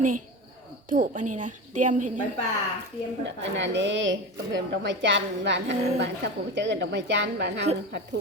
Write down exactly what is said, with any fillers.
นี่ถูกอันนี้นะเตรียมเห็นไหมป่าเตรียมอันนั้นเด้ก็เพิ่มดอกไม้จันทร์บ้านหาบ้านถ้าผมจะเอิ้นดอกไม้จันทร์บ้านเฮาผัดถู